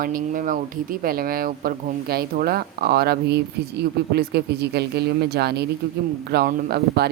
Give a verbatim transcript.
morning में मैं उठी थी, पहले मैं ऊपर घूम के आई थोड़ा, और अभी यूपी पुलिस के फिजिकल के लिए मैं जा नहीं रही क्योंकि ग्राउंड में अभी बारिश